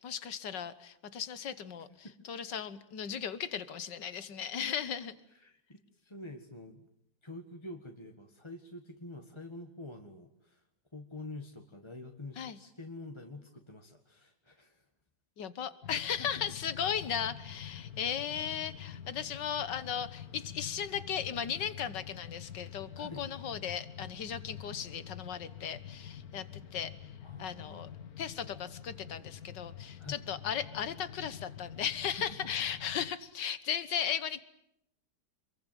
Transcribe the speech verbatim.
もしかしたら、私の生徒も、徹さんの授業を受けてるかもしれないですね。一応ね、その、教育業界で言えば、最終的には最後の方は、あの、高校入試とか大学入試のはい。試験問題も作ってました。やば。すごいな。ええ私も、あの、一一瞬だけ、今にねんかんだけなんですけど、高校の方で、あの、非常勤講師に頼まれて、やってて、あの、テストとか作ってたんですけど、ちょっと荒れ、荒れたクラスだったんで全然英語に